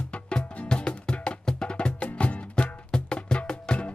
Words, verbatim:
(no speech)